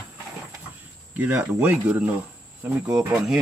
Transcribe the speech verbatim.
get out the way good enough. Let me go up on here.